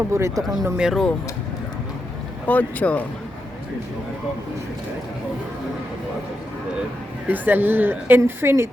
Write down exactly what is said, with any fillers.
Paborito kong numero. Ocho. Is the infinite